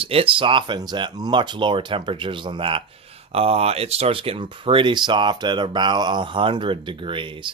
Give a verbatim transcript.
it softens at much lower temperatures than that. Uh, it starts getting pretty soft at about one hundred degrees.